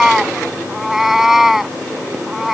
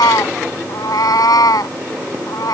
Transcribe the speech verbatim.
(no speech)